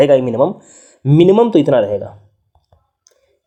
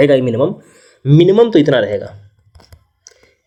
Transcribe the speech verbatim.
रहेगा ही minimum minimum तो इतना रहेगा।